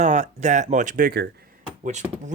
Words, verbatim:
not that much bigger, which